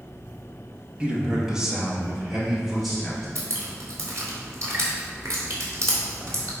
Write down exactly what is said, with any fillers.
Peter heard the sound of heavy footsteps.